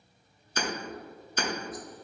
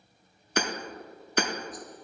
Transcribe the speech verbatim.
(no speech)